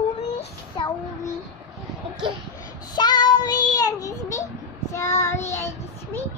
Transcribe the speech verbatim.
Sorry, okay. Sorry, and it's me. Sorry, and it's me.